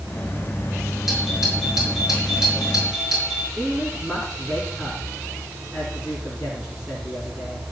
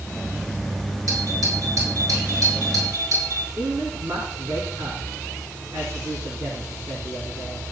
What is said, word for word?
English must wake up, as the Duke of Devon said the other day.